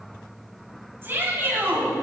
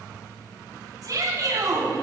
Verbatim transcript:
Damn you!